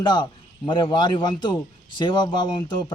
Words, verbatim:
మరి వారి వంతు సేవాభావంతో